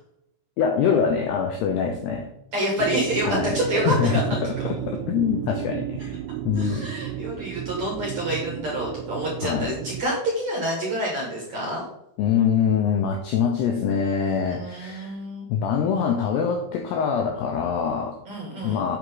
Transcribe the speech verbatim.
いや、夜はね、あの、人いないですね。あ、やっぱりよかった。ちょっとよかったかなとか思って。確かに。うん。夜いるとどんな人がいるんだろうとか思っちゃった。はい。時間的には何時ぐらいなんですか？うーん、まちまちですうね。ーん。晩ご飯食べ終わってからだから、うんうん。まあ